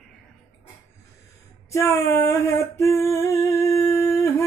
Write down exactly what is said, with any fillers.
चाहत